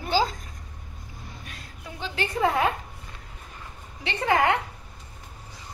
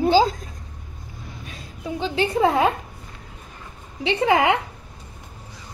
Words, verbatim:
तुमको तुमको दिख रहा है दिख रहा है